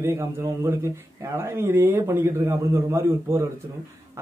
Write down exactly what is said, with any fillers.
இதே காமிச்சிடும் உங்களுக்கு. ஏன்னா இவங்க இதே பண்ணிக்கிட்டு இருக்கான் அப்படின்னு சொல்ற மாதிரி ஒரு போர் அடிச்சிடும்.